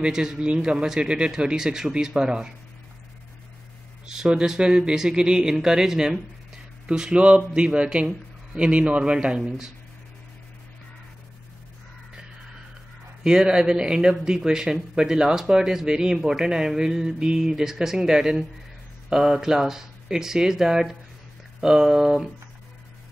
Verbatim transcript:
which is being compensated at thirty-six rupees per hour. So this will basically encourage them to slow up the working in the normal timings. Here I will end up the question, but the last part is very important and I will be discussing that in uh, class. It says that uh,